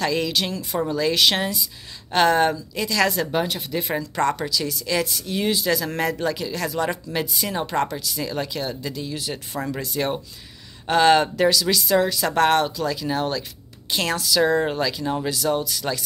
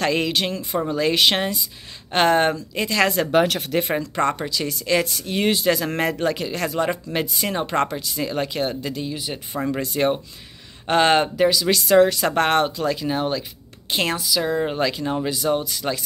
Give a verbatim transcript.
anti-aging formulations. Um, it has a bunch of different properties. It's used as a med, like it has a lot of medicinal properties, like uh, that they use it for in Brazil. Uh, there's research about like, you know, like cancer, like, you know, results, like